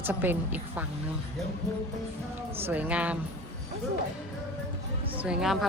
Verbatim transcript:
จะเป็นอีกฝั่งหนึ่งสวยงามสวยงาม